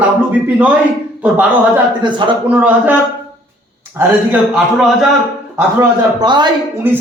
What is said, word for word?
WBP নয় তোর বারো হাজার তিনে সাড়ে পনেরো হাজার আর এদিকে আঠেরো হাজার আঠেরো হাজার প্রায় উনিশ